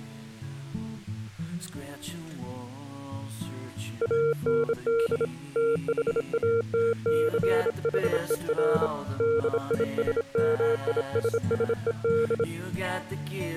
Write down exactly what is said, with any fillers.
Scratching walls, searching for the key. You got the best of all the money past now. You got the gift.